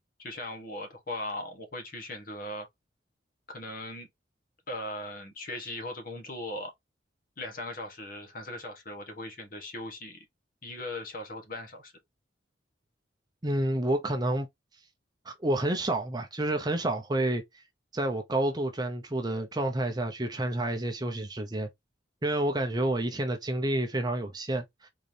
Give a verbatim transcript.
就像我的话，我会去选择可能呃学习或者工作两三个小时、三四个小时，我就会选择休息一个小时或者半个小时。嗯，我可能我很少吧，就是很少会在我高度专注的状态下去穿插一些休息时间，因为我感觉我一天的精力非常有限。